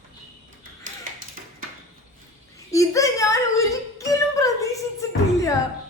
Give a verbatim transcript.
ഇത് ഞാൻ ഒരിക്കലും പ്രതീക്ഷിച്ചിട്ടില്ല.